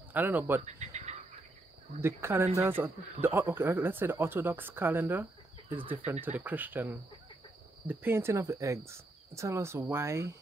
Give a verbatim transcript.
I don't know, but the calendars, the okay, let's say the Orthodox calendar is different to the Christian. The painting of the eggs tell us why